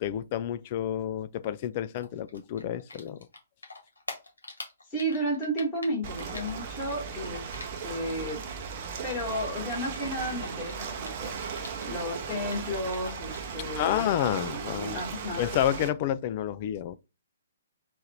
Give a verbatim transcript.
¿Te gusta mucho, te parece interesante la cultura esa, ¿no? Sí, durante un tiempo me interesó mucho, eh, pero, o sea, más que nada me interesa los templos, este, Ah, ah, ajá. pensaba que era por la tecnología. ¿O?